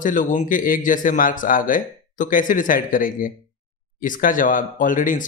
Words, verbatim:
से लोगों के एक जैसे मार्क्स आ गए तो कैसे डिसाइड करेंगे? इसका जवाब ऑलरेडी